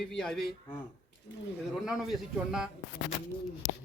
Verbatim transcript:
ਵੀ ਆਵੇ ਤੇ ਉਹਨਾਂ ਨੂੰ ਵੀ ਅਸੀਂ ਚੁਣਨਾ